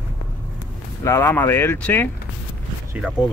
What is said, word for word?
La dama de Elche, si la puedo